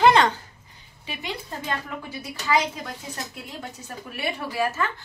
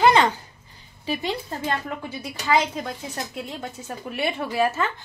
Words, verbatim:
है ना टिफिन। तभी आप लोग को जो दिखाए थे बच्चे सब के लिए, बच्चे सबको लेट हो गया था